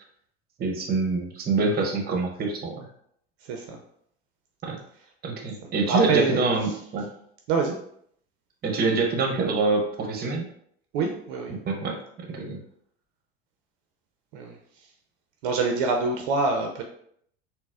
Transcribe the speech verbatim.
C'est c'est une, c'est une bonne façon de commencer, je trouve. Ouais. C'est ça. Ouais. Ok. C'est ça. Et tu l'as déjà fait Après, dans, ouais. non, vas-y. Et tu l'as déjà fait dans le cadre euh, professionnel? Oui, oui, oui. Ouais. Ok. ok. oui, oui. Non, j'allais dire à deux ou trois, euh, peut-